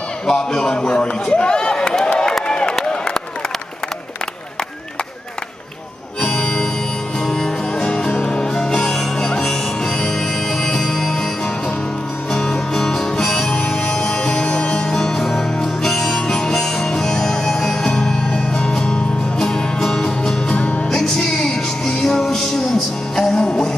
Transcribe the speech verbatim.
Bob Dylan, where are you today? They teach the oceans and